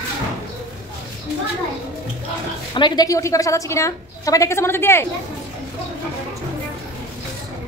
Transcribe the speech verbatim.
আমরা একটু দেখি ও ঠিকভাবে সাজাচ্ছি কিনা। সবাই দেখতেছে মনোযোগ দিয়ে।